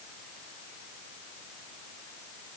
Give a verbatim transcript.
(no speech)